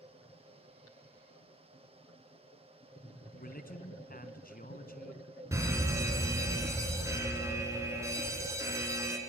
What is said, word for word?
Religion and geology.